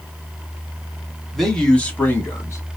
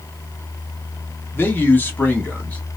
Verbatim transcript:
They use spring guns